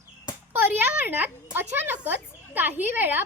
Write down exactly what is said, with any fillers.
पर्यावरणात अचानकच काही वेळा